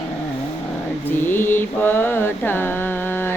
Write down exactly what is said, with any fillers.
જી પધાર